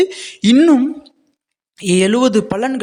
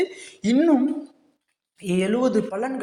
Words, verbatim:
இன்னும் எழுபது பலன்கள்